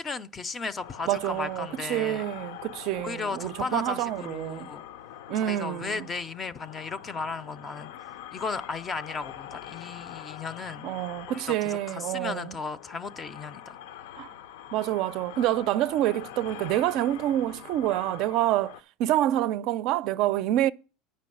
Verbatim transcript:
사실은 괘씸해서 봐줄까 맞아. 그치. 말까인데 그치. 오히려 우리 적반하장으로. 적반하장식으로 자기가 왜 음. 내 이메일 봤냐 이렇게 말하는 건 나는 이건 아예 아니라고 본다. 이 인연은 어, 우리가 계속 그치. 갔으면은 어. 더 잘못될 인연이다. 맞아, 맞아. 근데 나도 남자친구 얘기 듣다 보니까 내가 잘못한 건가 싶은 거야. 내가 이상한 사람인 건가? 내가 왜 이메일